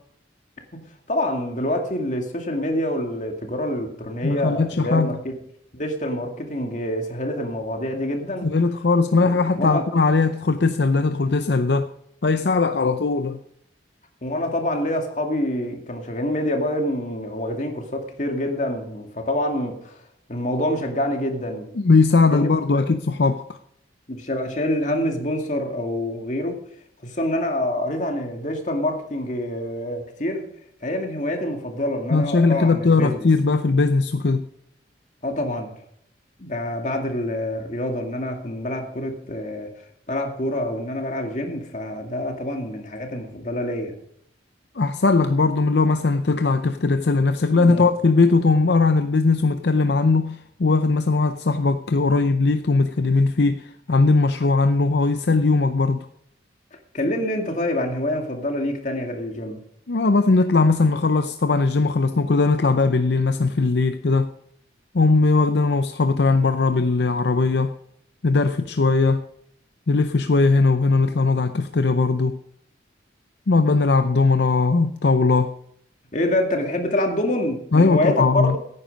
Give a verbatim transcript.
طبعا دلوقتي السوشيال ميديا والتجاره ما الالكترونيه خلتش اللي هي حاجة. الماركت ديجيتال ماركتنج سهلت المواضيع دي جدا. سهلت خالص، كمان أي حاجة حتى على طول وانا عليها، تدخل تسأل ده تدخل تسأل ده، فيساعدك على طول. وانا طبعا ليا اصحابي كانوا شغالين ميديا باين واخدين كورسات كتير جدا، فطبعا الموضوع مشجعني جدا. بيساعدك لاني برضو أكيد صحابك. مش هبقى شايل هم سبونسر او غيره، خصوصا ان انا قريت عن الديجيتال ماركتنج آه، كتير. فهي من هواياتي المفضله ان أنت انا شكلك اقرا كده عن بتقرا كتير البيزنس. بقى في البيزنس وكده. اه طبعا. ب- بعد الرياضه ان انا كنت بلعب كره آه، بلعب كوره او ان انا بلعب جيم، فده طبعا من الحاجات المفضله ليا. أحسن لك برضو من اللي هو مثلا تطلع كافتيريا تسلي نفسك، لا أنت تقعد في البيت وتقوم قاري عن البيزنس ومتكلم عنه، واخد مثلا واحد صاحبك قريب ليك تقوم متكلمين فيه، عاملين مشروع عنه، أو يسلي يومك برضو. كلمني انت طيب عن هوايه مفضله ليك تانية غير الجيم. اه مثلا نطلع مثلا نخلص طبعا الجيم خلصناه كل ده، نطلع بقى بالليل مثلا في الليل كده، أمي واخدة أنا وأصحابي طالعين برا بالعربية، ندرفت شوية، نلف شوية هنا وهنا، نطلع نقعد على الكافتيريا برضو، نقعد بقى نلعب دومنا طاولة. ايه ده، انت بتحب تلعب دومون من أيوة هواياتك طبعا. برضه؟